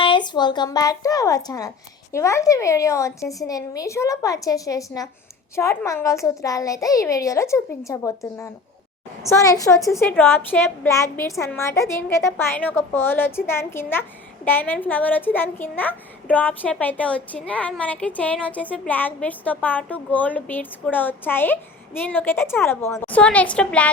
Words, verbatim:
guys, welcome back to our channel. ఇవాల్టి video వచ్చేసి నేను మీషోలో పర్చేస్ చేసిన షార్ట్ మంగళసూత్రాలను అయితే ఈ వీడియోలో చూపించబోతున్నాను. సో నెక్స్ట్ వచ్చేసి డ్రాప్ షేప్ బ్లాక్ బీడ్స్ అన్నమాట. దీనికైతే పైన ఒక పర్ల్ వచ్చి దాని కింద డైమండ్ ఫ్లవర్ వచ్చి దాని కింద డ్రాప్ షేప్ అయితే వచ్చింది. అండ్ మనకి చైన్ వచ్చేసి బ్లాక్ బీడ్స్తో పాటు గోల్డ్ బీడ్స్ కూడా వచ్చాయి. దీనిలోకి అయితే చాలా బాగుంది. So next black